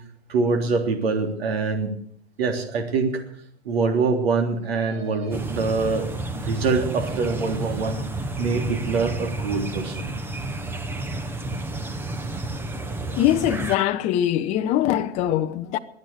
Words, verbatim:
towards the people. And yes, I think World War One and World War, the result after World War One made Hitler a cruel person. Yes, exactly. You know, like uh,